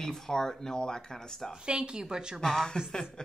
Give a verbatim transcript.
beef heart and all that kind of stuff. Thank you, Butcher Box.